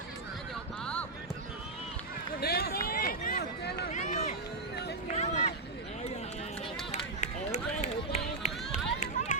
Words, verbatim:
好波好波。